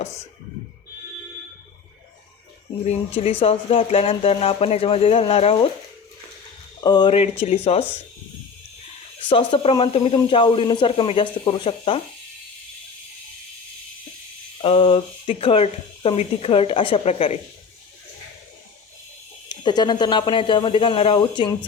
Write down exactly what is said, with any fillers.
Green chilli sauce घातल्यानंतर ना आपण ह्याच्यामध्ये घालणार आहोत रेड चिली सॉस. सॉसचं प्रमाण तुम्ही तुमच्या आवडीनुसार कमी जास्त करू शकता. तिखट कमी तिखट अशा प्रकारे. त्याच्यानंतर ना आपण ह्याच्यामध्ये घालणार आहोत चिंच.